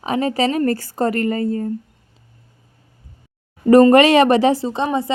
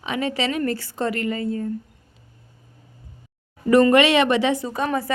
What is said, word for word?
અને તેને મિક્સ કરી લઈએ. ડુંગળી આ બધા સૂકા મસાલા